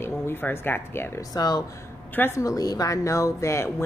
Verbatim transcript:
when we first got together. So trust and believe, I know that when